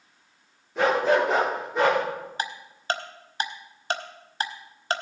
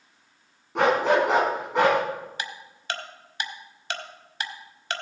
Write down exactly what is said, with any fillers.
(no speech)